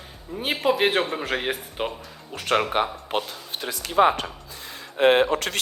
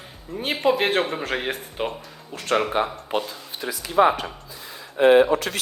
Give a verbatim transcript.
Nie powiedziałbym, że jest to uszczelka pod wtryskiwaczem. E, oczywiście